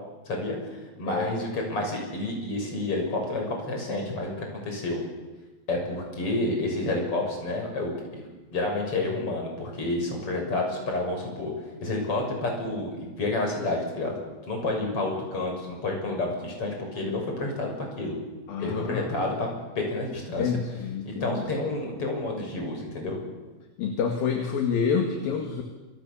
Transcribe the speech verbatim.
sabia? Mas o que mais e, e esse helicóptero é um helicóptero recente, mas o que aconteceu é porque esses helicópteros, né, é o que geralmente é erro humano, porque eles são projetados para, vamos supor, esse helicóptero é para tu viajar na cidade, tá ligado? Tu não pode ir para outro canto, tu não pode ir para um lugar muito distante, porque ele não foi projetado para aquilo. Ah. Ele foi projetado para pequenas distâncias. Sim. Então tem um, tem um modo de uso, entendeu? Então foi, foi erro que tem os